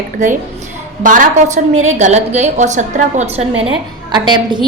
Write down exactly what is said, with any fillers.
गए, बारह क्वेश्चन मेरे गलत गए और सत्रह क्वेश्चन मैंने अटेम्प्ट ही